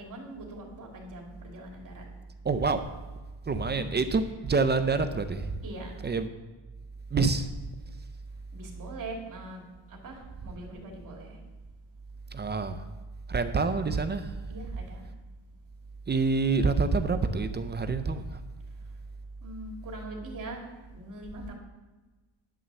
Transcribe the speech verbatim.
Taiwan butuh waktu delapan jam perjalanan darat. Oh wow, lumayan. Eh, itu jalan darat berarti? Iya. Kayak bis? Bis boleh, uh, apa mobil pribadi boleh. Ah, rental di sana? Iya ada. I rata-rata berapa tuh hitung harinya tau nggak? Hmm, kurang lebih ya lima tahun.